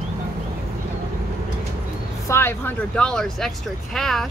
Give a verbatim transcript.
five hundred dollars extra cash.